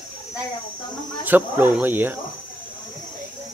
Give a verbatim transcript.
Đây là một tô mắm ớt súp luôn hay gì á.